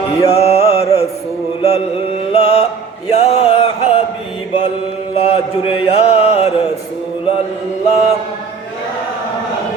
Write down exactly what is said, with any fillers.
ইয়া রাসূলুল্লাহ ইয়া হাবিবাল্লাহ জুরে ইয়া রাসূলুল্লাহ